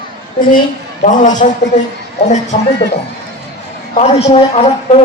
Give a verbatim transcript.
তিনি বাংলা সাহিত্যকে অনেক সমৃদ্ধ করেন। তারই সময় আর